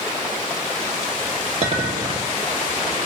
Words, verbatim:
(no speech)